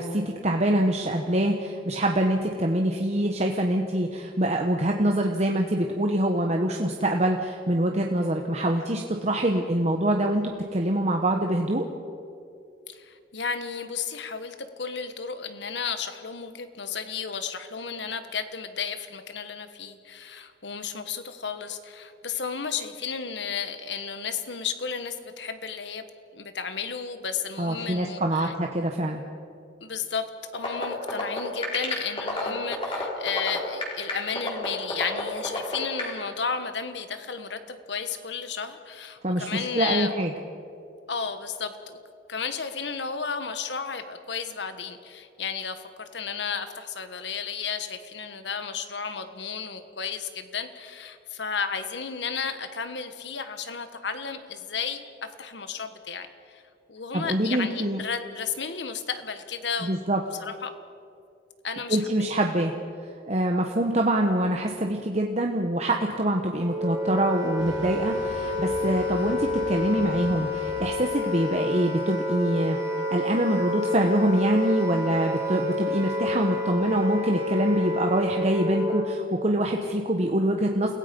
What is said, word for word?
نفسيتِك تعبانة مش قابلاه، مش حابة إن أنتِ تكمّلي فيه، شايفة إن أنتِ م وجهات نظرِك زي ما أنتِ بتقولي هو ما لوش مستقبل من وجهة نظرِك، ما حاولتيش تطرحي ال الموضوع ده وأنتم بتتكلموا مع بعض بهدوء؟ يعني بُصّي، حاولت بكل الطرق إن أنا أشرح لهم وجهة نظري، وأشرح لهم إن أنا بجد متضايقة في المكان اللي أنا فيه، ومش مبسوطة خالص، بس هُم شايفين إن إنه الناس مش كل الناس بتحب اللي هي بتعمله، بس آه، المهم في ناس إنه قناعاتها كده فعلًا. بالضبط، هُم مقتنعين جدًا إن المهم آآ الأمان المالي، يعني شايفين إن الموضوع ما دام بيدخّل مُرتّب كويس كل شهر، فمش وكمان مشكلة أي حاجة. آه بالضبط، وكمان شايفين إن هو مشروع هيبقى كويس بعدين، يعني لو فكّرت إن أنا أفتح صيدلية ليّا شايفين إن ده مشروع مضمون وكويس جدًا، فعايزين إن أنا أكمّل فيه عشان أتعلّم إزاي أفتح المشروع بتاعي، وهُم طب قولي لي يعني أنتِ ر راسمين لي مستقبل كده بالضبط. وبصراحة أنا مش أنتِ مش حاباه. حاباه. آآ مفهوم طبعًا وأنا حاسة بيكِ جدًا، وحقِّك طبعًا تبقي متوترة ومتضايقة، بس آه، طب وأنتِ بتتكلمي معاهم إحساسِك بيبقى إيه؟ بتبقي قلقانة من ردود فعلهم يعني والّا بت بتبقي مرتاحة ومتطمنة وممكن الكلام بيبقى رايح جاي بينكم وكل واحد فيكم بيقول وجهة نظ